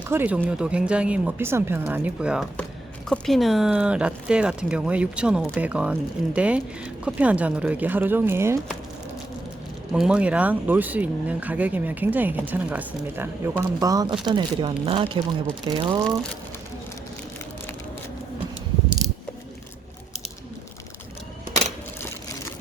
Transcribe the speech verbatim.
커리 종류도 굉장히 뭐 비싼 편은 아니고요. 커피는 라떼 같은 경우에 육천오백 원인데 커피 한 잔으로 여기 하루 종일 멍멍이랑 놀 수 있는 가격이면 굉장히 괜찮은 것 같습니다. 요거 한번 어떤 애들이 왔나 개봉해 볼게요.